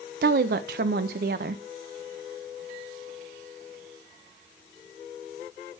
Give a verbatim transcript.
Dolly looked from one to the other.